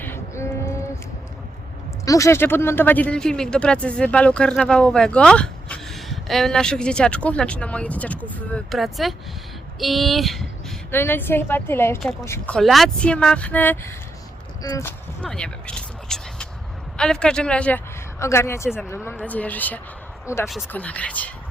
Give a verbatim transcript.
Muszę jeszcze podmontować jeden filmik do pracy z balu karnawałowego naszych dzieciaczków, znaczy na moich dzieciaczków w pracy. I no i na dzisiaj chyba tyle. Jeszcze jakąś kolację machnę. No nie wiem, jeszcze zobaczymy. Ale w każdym razie ogarniacie ze mną. Mam nadzieję, że się uda wszystko nagrać.